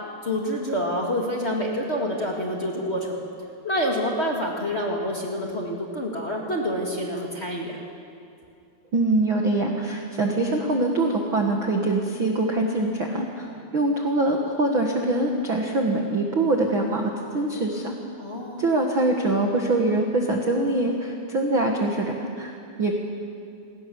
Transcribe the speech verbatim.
组织者会分享每只动物的照片和救助过程。那有什么办法可以让网络行动的透明度更高，让更多人信任和参与呀？嗯，有的呀。想提升透明度的话呢，可以定期公开进展，用图文或短视频展示每一步的变化和资金去向，哦，就让参与者或受益人分享经历，增加真实感。也